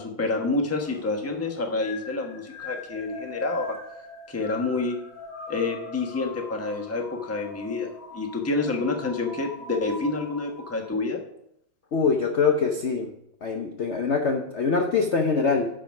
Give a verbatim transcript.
superar muchas situaciones a raíz de la música que él generaba, que era muy eh, diciente para esa época de mi vida. ¿Y tú tienes alguna canción que defina alguna época de tu vida? Uy, yo creo que sí. Hay, hay, una, hay un artista en general